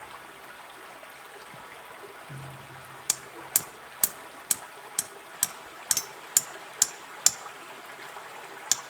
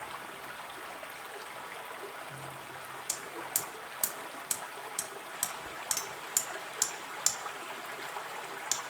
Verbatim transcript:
(no speech)